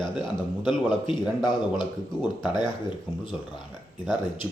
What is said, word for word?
அது அந்த முதல் வழக்கு இரண்டாவது வழக்குக்கு ஒரு தடையாக இருக்கும்னு சொல்கிறாங்க. இதான் ரெஜு